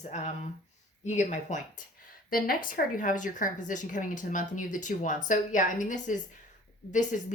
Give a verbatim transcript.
um, you get my point. The next card you have is your current position coming into the month, and you have the two wands. So yeah, I mean, this is, this is